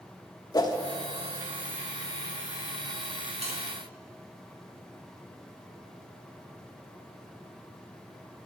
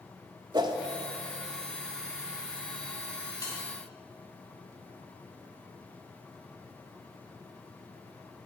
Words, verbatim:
(no speech)